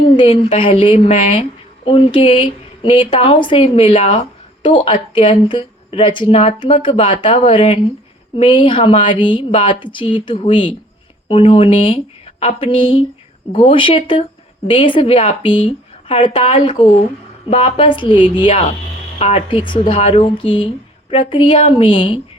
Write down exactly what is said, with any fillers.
तीन दिन पहले मैं उनके नेताओं से मिला तो अत्यंत रचनात्मक वातावरण में हमारी बातचीत हुई। उन्होंने अपनी घोषित देशव्यापी हड़ताल को वापस ले लिया। आर्थिक सुधारों की प्रक्रिया में